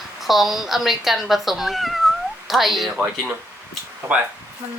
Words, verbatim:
ของอเมริกันผสมไทยขออีกชิ้นนึงเข้าไปมัน